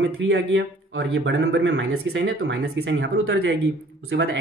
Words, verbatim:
में थ्री आ गया और ये बड़ा नंबर में माइनस की साइन है तो माइनस की साइन यहाँ पर उतर जाएगी। उसके बाद